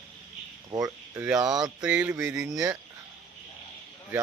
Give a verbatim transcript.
അപ്പോൾ രാത്രിയിൽ വിരിഞ്ഞ്